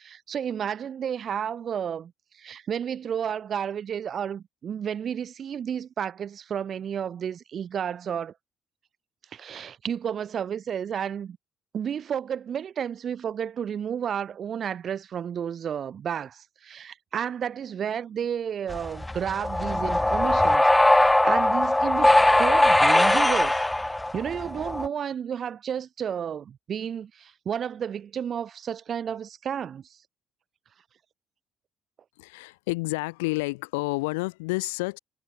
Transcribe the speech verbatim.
So imagine they have, uh, when we throw our garbages or when we receive these packets from any of these e-cards or q-commerce services, and we forget, many times we forget to remove our own address from those uh, bags, and that is where they uh, grab these informations, and these can be so dangerous. You know, you don't know, and you have just uh, been one of the victim of such kind of scams. Exactly, like uh, one of this such